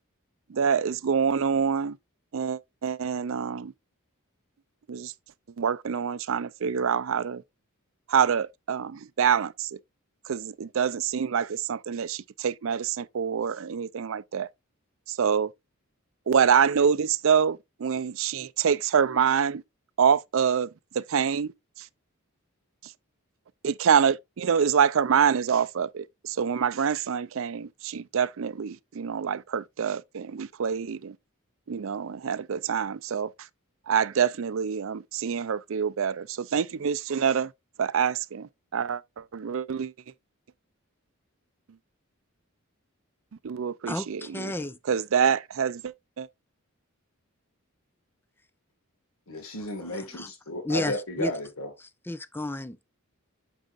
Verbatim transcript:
that is going on, and, and um, just working on trying to figure out how to how to um, balance it, because it doesn't seem like it's something that she could take medicine for or anything like that. So what I noticed though, when she takes her mind off of the pain, it kind of, you know, it's like her mind is off of it. So when my grandson came, she definitely, you know, like perked up, and we played and, you know, and had a good time. So I definitely am seeing her feel better. So thank you, Miss Janetta, for asking. I really do appreciate okay. you, because that has been. Yeah, she's in the matrix. Well, yes, I got it though. She's going.